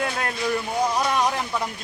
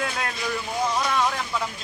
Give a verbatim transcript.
Orang-orang pada